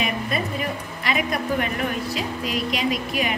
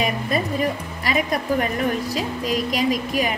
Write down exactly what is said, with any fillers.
ചേർത്ത് ഒരു അര കപ്പ് വെള്ളം ഒഴിച്ച് വേവിക്കാൻ വെക്കുകയാണ്.